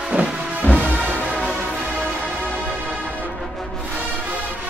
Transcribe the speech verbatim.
(no speech)